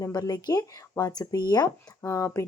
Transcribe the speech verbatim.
നമ്പറിലേക്ക് വാട്സപ്പ് ചെയ്യുക.